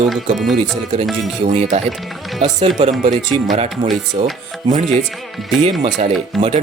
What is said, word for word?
लोक कबनूर इचलकरंजी घेऊन येत आहेत अस्सल परंपरेची मराठमोळी चव म्हणजेच डीएम मसाले मटन